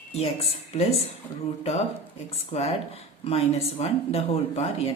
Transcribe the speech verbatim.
x plus root of x squared minus one the whole power n.